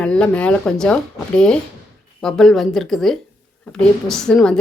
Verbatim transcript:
நல்லா மேலே கொஞ்சம் அப்படியே பபிள் வந்திருக்குது, அப்படியே புஷ்ஷுன்னு வந்து